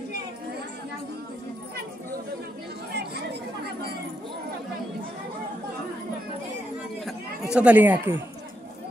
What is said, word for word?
Sa daling aki.